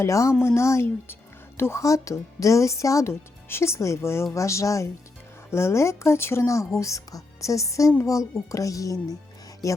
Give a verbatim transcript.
Поля минають, ту хату, де осядуть, щасливою вважають. Лелека чорногузка – це символ України. Я